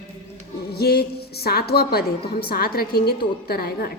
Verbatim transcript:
ये सातवां पद है तो हम सात रखेंगे तो उत्तर आएगा